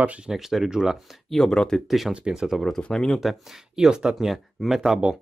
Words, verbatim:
dwa przecinek cztery dżula i obroty tysiąc pięćset obrotów na minutę. I ostatnie Metabo